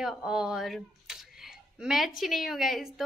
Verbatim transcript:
और मैं अच्छी नहीं हूँ गाइस, तो